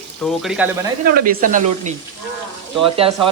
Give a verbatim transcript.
ઢોકળી કાલે બનાવી હતી ને આપણે બેસનના લોટની, તો અત્યારે સવારે